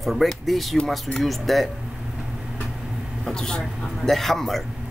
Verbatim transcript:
For break this, you must use the hammer. the hammer.